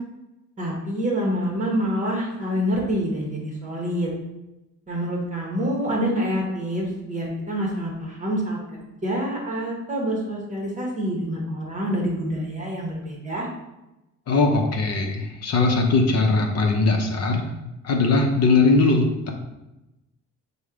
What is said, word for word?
tapi lama-lama malah saling ngerti dan jadi solid. Nah, menurut kamu ada nggak ya tips biar kita nggak salah paham saat kerja atau bersosialisasi dengan orang dari budaya yang berbeda? Oh, oke. Salah satu cara paling dasar adalah dengerin dulu